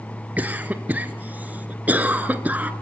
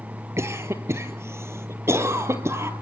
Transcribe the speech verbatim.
(no speech)